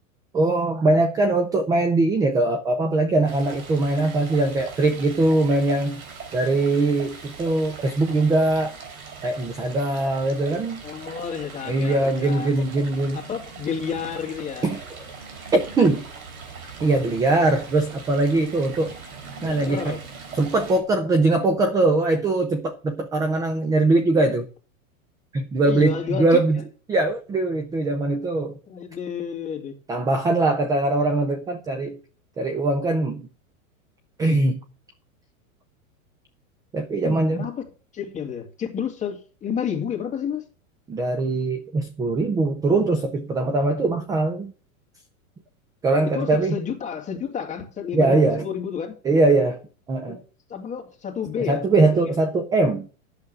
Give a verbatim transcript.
Oh, kebanyakan untuk main di ini ya, kalau apa apalagi anak-anak itu main apa sih yang kayak trik gitu, main yang dari itu Facebook juga, kayak Saga gitu kan. Oh, ya Saga Iya, terus game sama game game game. apa biliar gitu ya. Iya, biliar, terus apalagi itu untuk nah lagi Poker. sempat poker tuh, Jenga poker tuh. Wah, itu cepet cepet orang-orang nyari duit juga itu. Jual Iya, beli jual-jual jual chip ya. ya aduh, itu zaman itu Aduh, aduh. tambahan lah kata orang-orang dekat cari cari uang kan. Tapi zaman Berapa chipnya tuh ya? Chip dulu lima ribu ya berapa sih mas? dari sepuluh ribu turun terus, tapi pertama-tama itu mahal. Kalau Itu kan se- kami sejuta, sejuta kan? lima ya ribu, iya sepuluh ribu tuh kan? iya iya. Heeh. Apa lo? Satu B ya? Satu B satu satu M.